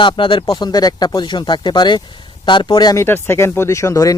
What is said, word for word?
আপনাদের পছন্দের একটা পজিশন থাকতে পারে। তারপরে আমি এটার সেকেন্ড পজিশন ধরে